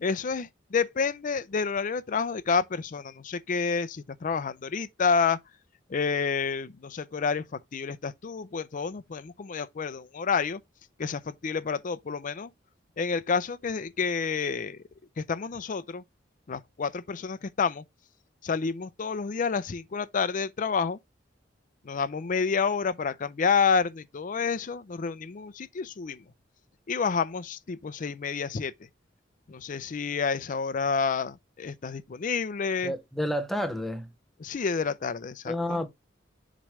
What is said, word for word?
Eso es, depende del horario de trabajo de cada persona. No sé qué, si estás trabajando ahorita, eh, no sé qué horario factible estás tú, pues todos nos ponemos como de acuerdo, un horario que sea factible para todos. Por lo menos en el caso que, que, que estamos nosotros, las cuatro personas que estamos, salimos todos los días a las cinco de la tarde del trabajo, nos damos media hora para cambiarnos y todo eso, nos reunimos en un sitio y subimos. Y bajamos tipo seis y media, siete. No sé si a esa hora estás disponible. De, de la tarde. Sí, es de la tarde, exacto. Ah,